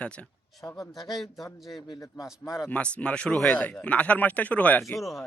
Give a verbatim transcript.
আচ্ছা। তখন থেকেই ধরেন যে বিলেত মাছ মারা মাছ মারা শুরু হয়ে যায়, মানে আষাঢ় মাসটা শুরু হয় আর কি। শুরু হয়।